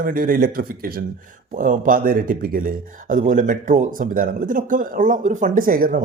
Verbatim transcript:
വേണ്ടി ഒരു ഇലക്ട്രിഫിക്കേഷൻ, പാത ഇരട്ടിപ്പിക്കൽ, അതുപോലെ മെട്രോ സംവിധാനങ്ങൾ, ഇതിനൊക്കെ ഉള്ള ഒരു ഫണ്ട് ശേഖരണമാണ്.